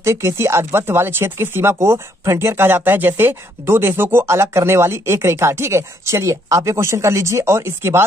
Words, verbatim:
कृषि आधिपत्य वाले क्षेत्र की सीमा को फ्रंटियर कहा जाता है, जैसे दो देशों को अलग करने वाली एक रेखा। ठीक है, चलिए आप ये क्वेश्चन कर लीजिए और इसके बाद